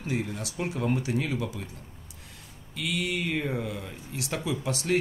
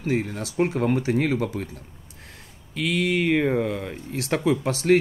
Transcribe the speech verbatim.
или насколько вам это не любопытно. И из такой последней